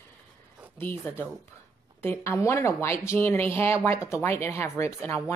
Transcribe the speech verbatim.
These are dope. They, I wanted a white jean, and they had white, but the white didn't have rips, and I wanted